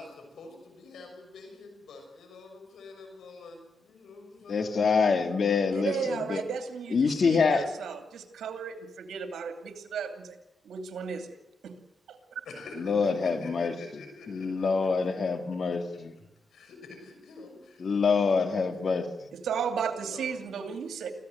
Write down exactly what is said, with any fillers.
That's all right, man. Listen, yeah, man, that's when you, you see how just color it and forget about it, mix it up and say, which one is it? Lord have mercy. Lord have mercy. Lord have mercy. It's all about the season, but when you say